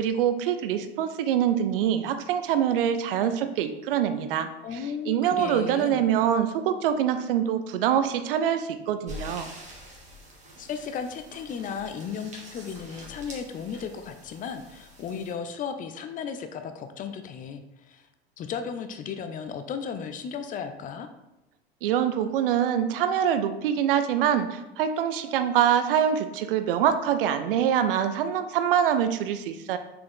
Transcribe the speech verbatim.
그리고 퀵 리스폰스 기능 등이 학생 참여를 자연스럽게 이끌어냅니다. 어, 익명으로 의견을 그래. 내면 소극적인 학생도 부담 없이 참여할 수 있거든요. 실시간 채팅이나 익명 투표 기능이 참여에 도움이 될 것 같지만 오히려 수업이 산만해질까 봐 걱정도 돼. 부작용을 줄이려면 어떤 점을 신경 써야 할까? 이런 도구는 참여를 높이긴 하지만 활동 시간과 사용 규칙을 명확하게 안내해야만 산- 산만함을 줄일 수 있어요.